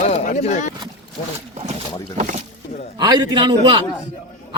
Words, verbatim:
ஆயிரத்தி நானூறு ரூபா